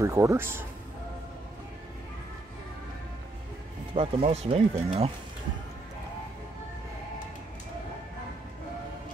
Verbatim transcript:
Three quarters. That's about the most of anything though.